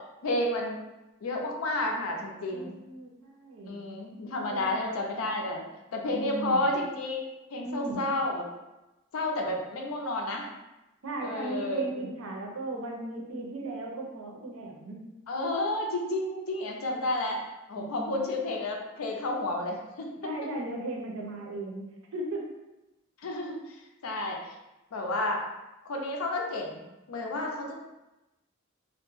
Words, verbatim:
เพลงมันเยอะมากๆค่ะจริงอืมใช่ๆอืมธรรมดาเนี่ยมันจำไม่ได้แต่แต่เพลงเนี้ยเพราะจริงๆเพลงเศอืมร้าๆแบบเศร้าแต่แบบไม่ง่วงนอนนะใช่เออใช่มีเพลงติดค่ะแล้วก็วันนี้ปีที่แล้วก็เพราะคุณแอมเออจริงๆจริงแอมจำได้แล้วโอ้โหพอพูดชื่อเพลงแล้วเพลงเข้าหัวมาเลย ใช่ใช่เนื้อเพลงมันจะมาเอง ใช่แบบว่าคนนี้เขาก็เก่งเหมือนว่าเขาจะ